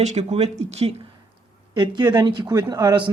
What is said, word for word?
Keşke kuvvet iki etki eden iki kuvvetin arasında